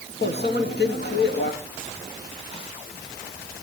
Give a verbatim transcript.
So, so many things here.